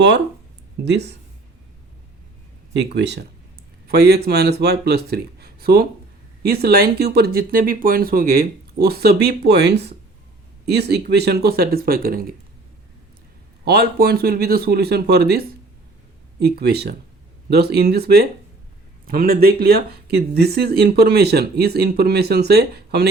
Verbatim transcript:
for this equation five x minus Y plus three. सो इस line के ऊपर जितने भी पॉइंट्स होंगे वो सभी पॉइंट्स इस इक्वेशन को सेटिस्फाई करेंगे। All points will be the solution for this equation. दस इन दिस वे हमने देख लिया कि दिस इज इंफॉर्मेशन, इस इंफॉर्मेशन से हमने